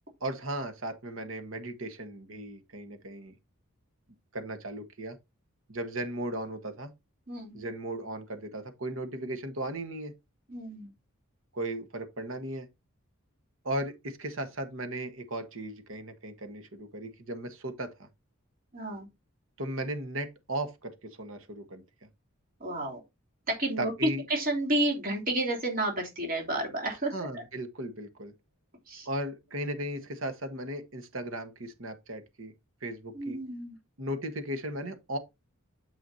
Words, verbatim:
और हाँ, साथ में मैंने मेडिटेशन भी कहीं न कहीं करना चालू किया। जब ज़ेन मोड ऑन होता था, हुँ, हुँ। ज़ेन मोड ऑन कर देता था, कोई नोटिफ़िकेशन तो आनी नहीं है, हुँ। कोई फ़र्क पड़ना नहीं है। और इसके साथ-साथ मैंने एक और चीज़ कहीं न कहीं करनी शुरू करी कि जब मैं सोता था, हाँ। तो मैंने नेट ऑफ करके सोना शुरू कर दिया। वाओ! ताकि ताकि नोटिफ़िकेशन भी घंटी के जैसे ना बजती रहे बार-बार। हाँ, बिल्कुल, बिल्कुल। और कहीं न कहीं इसके साथ-साथ मैंने इंस्टाग्राम की, स्नैपचैट की, फ़ेसबुक की हुँ। नोटिफ़िकेशन मैंने ऑफ